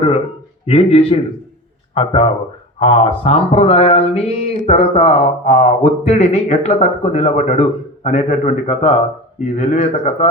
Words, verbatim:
ఏం చేసిండు, ఆ సాంప్రదాయాల్ని తర్వాత ఆ ఒత్తిడిని ఎట్లా తట్టుకొని నిలబడ్డాడు అనేటటువంటి కథ ఈ వెలివేత కథ.